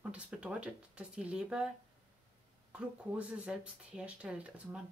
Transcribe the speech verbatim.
Und das bedeutet, dass die Leber Glucose selbst herstellt. Also man